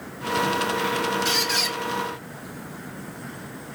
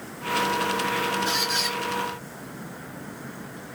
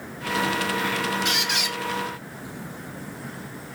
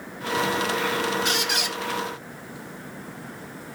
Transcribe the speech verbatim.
(no speech)